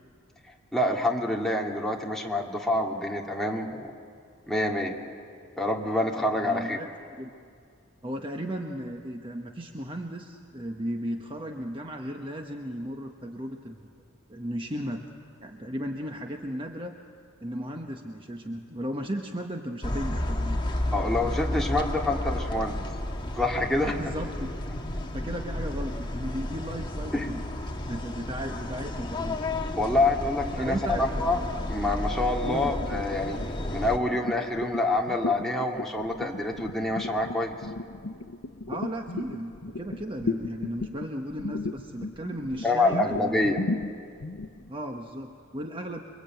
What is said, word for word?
لا الحمد لله، يعني دلوقتي ماشي مع الدفعة والدنيا تمام ومية مية. يا رب بقى نتخرج على خير. هو هو تقريبا ما فيش مهندس بي- بيتخرج من الجامعة غير لازم يمر بتجربة ال- انه يشيل مادة. يعني تقريبا دي من الحاجات النادرة ان مهندس ما يشيلش مادة، ولو ما شيلتش مادة انت مش هتنجح في الدنيا. أو لو شلتش مادة فأنت مش مهندس، صح كده؟ بالظبط كده. فكده في حاجة غلط، دي دي اللايف سايكل بتاعت بتاعتنا تقريبا. والله عايز أقول لك في طب ناس انت أعرفها ما, ما شاء الله، مم. آه، يعني من أول يوم لآخر يوم لا عاملة اللي عليها وما شاء الله تقديرات والدنيا ماشية معاها كويس. اه لا، في كده كده يعني انا مش بلغي وجود الناس دي، بس بتكلم ان أنا مع الشائع الأغلبية. اه بالظبط، والاغلب